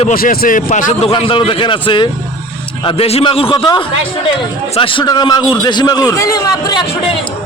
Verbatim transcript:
বসে আছে, পাশের দোকানদারও দেখেন আছে। আর দেশি মাগুর কত? চারশো টাকা মাগুর, দেশি মাগুর।